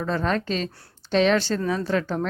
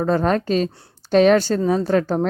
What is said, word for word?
powder ಹಾಕಿ ಕೈ ಆಡಿಸಿದ ನಂತರ tomato